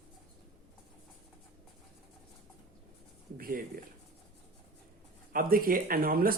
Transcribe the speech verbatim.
Behaviour. अब देखिए anomalous